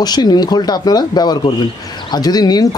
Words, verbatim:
অবশ্যই নিম খোলটা আপনারা ব্যবহার করবেন। আর যদি নিম